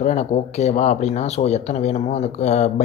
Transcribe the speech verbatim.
எனக்கு ஓகேவா அப்படின்னா ஸோ எத்தனை வேணுமோ அந்த